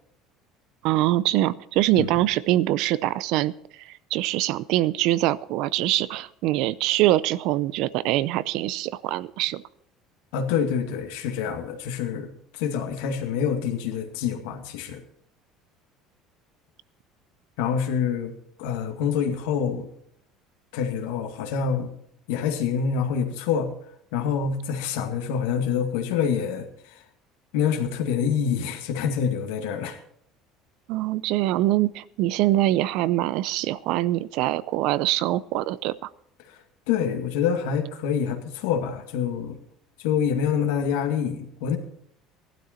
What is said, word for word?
哦，这样，就是你当时嗯。并不是打算，就是想定居在国外，只是你去了之后，你觉得，哎，你还挺喜欢的，是吧？啊，对对对，是这样的，就是最早一开始没有定居的计划，其实，然后是呃工作以后开始觉得哦，好像也还行，然后也不错，然后在想着说，好像觉得回去了也没有什么特别的意义，就干脆留在这儿了。哦，这样，那你现在也还蛮喜欢你在国外的生活的，对吧？对，我觉得还可以，还不错吧，就就也没有那么大的压力。国内